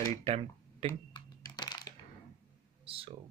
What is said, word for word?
very tempting. So